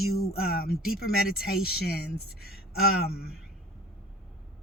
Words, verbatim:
you um, deeper meditations, um,